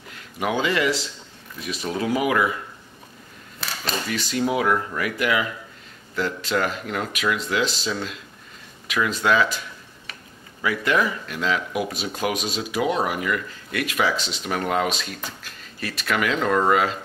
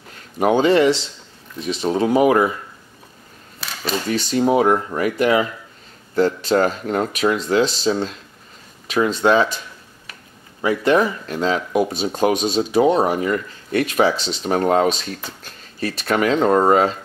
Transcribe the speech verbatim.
And all it is is just a little motor, little D C motor right there that uh, you know, turns this and turns that right there, and that opens and closes a door on your H V A C system and allows heat to, heat to come in or uh,